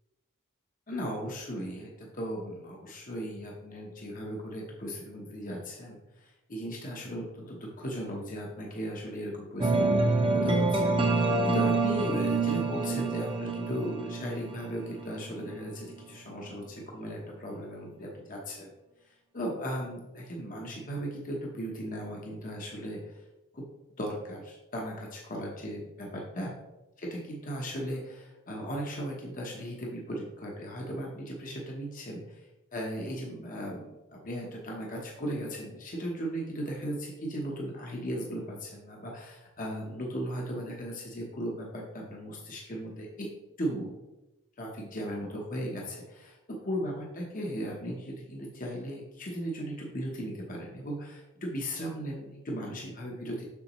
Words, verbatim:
না অবশ্যই। এটা তো অবশ্যই আপনার যেভাবে করে একটা পরিস্থিতির মধ্যে দিয়ে যাচ্ছেন, এই জিনিসটা আসলে অত্যন্ত দুঃখজনক যে আপনাকে আসলে এরকম পরিস্থিতির মধ্যে পড়তে হচ্ছে। তো আপনি অ্যা যেটা বলছেন যে আপনার কিন্তু শারীরিকভাবেও কিন্তু আসলে দেখা যাচ্ছে যে কিছু সমস্যা হচ্ছে, ঘুমের একটা প্রবলেম এর মধ্যে দিয়ে আপনি যাচ্ছেন। তো আম দেখেন মানসিকভাবে কিন্তু একটা বিরতি নেওয়া কিন্তু আসলে খুব দরকার। টানা কাজ করার যে ব্যাপারটা, সেটা কিন্তু আসলে আ অনেক সময় কিন্তু আসলে হিতে বিপরীত ঘটে। হয়তোবা আপনি যে প্রেশারটা নিচ্ছেন, অ্যা এই যে আম আপনি একটা টানা কাজ করে গেছেন, সেটার জন্যই কিন্তু দেখা যাচ্ছে কি যে নতুন আইডিয়াস গুলো পাচ্ছেন না বা আ নতুন হয়তোবা দেখা যাচ্ছে যে পুরো ব্যাপারটা আপনার মস্তিষ্কের মধ্যে একটু ট্রাফিক জ্যামের মতো হয়ে গেছে। তো পুরো ব্যাপারটাকে আপনি যদি কিন্তু চাইলে কিছুদিনের জন্য একটু বিরতি নিতে পারেন এবং একটু বিশ্রাম নেন, একটু মানসিকভাবে বিরতি